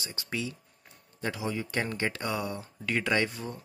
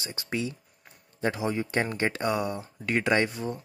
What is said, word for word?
X P, that how you can get a D drive